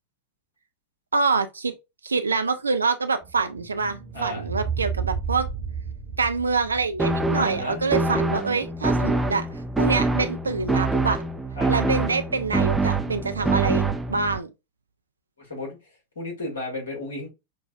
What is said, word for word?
อ้อคิดคิดแล้วเมื่อคืนอ้อก็แบบฝันใช่ป่ะฝันอ่าแบบเกี่ยวกับแบบพวกการเมืองอะไรอย่างเงี้ยนิดหน่อยอ้อก็เลยฝันว่าเอ้ยถ้าสมมติอะพรุ่งเนี้ยเป็นตื่นมาปุ๊บอะอ่แล้วเป็นาได้เป็นนายกอะเป็นจะทำอะไรบ้างสมมติพรุ่งนี้ตื่นมาเป็นเป็นอุ้งอิง